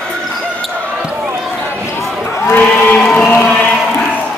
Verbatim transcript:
Three, one.